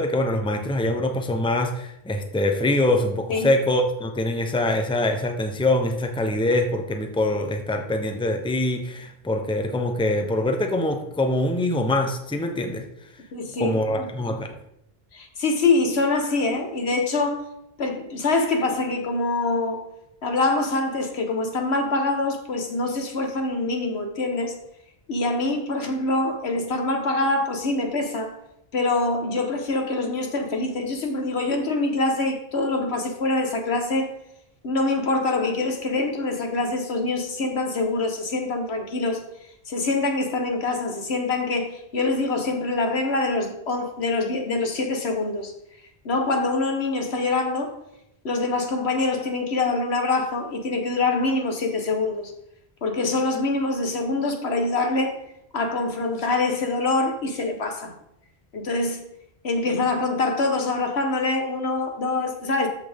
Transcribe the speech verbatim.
que bueno, los maestros allá en Europa son más este, fríos, un poco Sí. secos, no tienen esa, esa, esa atención, esa calidez porque, por estar pendiente de ti, por querer como que, por verte como, como un hijo más, ¿sí me entiendes? Sí, Como lo sí. hacemos acá. Sí, sí, y son así, ¿eh? Y de hecho, pe- ¿sabes qué pasa? Que como hablábamos antes, que como están mal pagados, pues no se esfuerzan un mínimo, ¿entiendes? Y a mí, por ejemplo, el estar mal pagada, pues sí, me pesa, pero yo prefiero que los niños estén felices. Yo siempre digo, yo entro en mi clase y todo lo que pase fuera de esa clase no me importa, lo que quiero es que dentro de esa clase estos niños se sientan seguros, se sientan tranquilos, se sientan que están en casa, se sientan que, yo les digo siempre la regla de los, on- de los, die- de los siete segundos, ¿no? Cuando uno, un niño está llorando, los demás compañeros tienen que ir a darle un abrazo y tiene que durar mínimo siete segundos, porque son los mínimos de segundos para ayudarle a confrontar ese dolor y se le pasa. Entonces empiezan a contar todos abrazándole, uno, dos, ¿sabes?